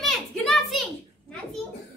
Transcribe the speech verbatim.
Gnat Singh. Gnat Singh.